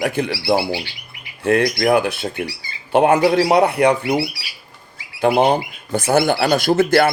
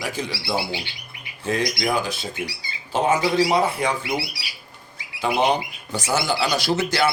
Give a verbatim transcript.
الأكل قدامهم هيك بهذا الشكل. طبعا دغري ما راح ياكلوا، تمام. بس هلا أنا شو بدي أعمل؟